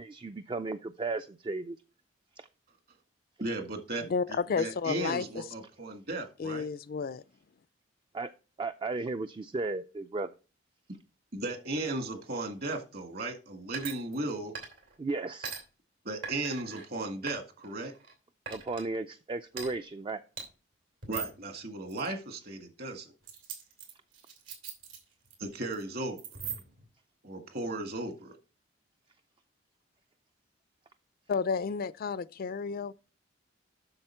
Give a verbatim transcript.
you become incapacitated. Yeah, but that Then, okay, that so a life ends is upon death, right? is what? I, I, I didn't hear what you said, big brother. That ends upon death, though, right? A living will Yes, that ends upon death, correct? upon the ex- expiration, right? Right. Now, see, with a life estate, it doesn't. It carries over or pours over. So that isn't that called a carryover?